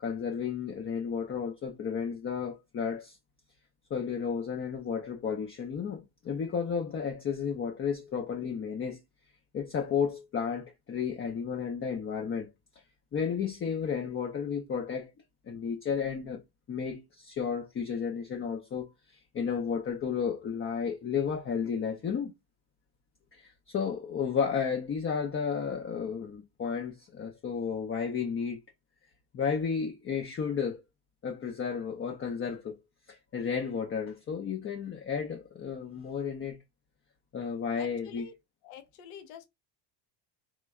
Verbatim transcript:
Conserving rainwater also prevents the floods, soil erosion, and water pollution. You know, because of the excessive water is properly managed, it supports plant, tree, animal, and the environment. When we save rainwater, we protect nature and uh, make sure future generation also enough water to lie, live a healthy life. You know. So wh- uh, these are the uh, points. Uh, so why we need, why we uh, should uh, preserve or conserve rainwater. So you can add uh, more in it. Uh, why Actually, we actually, just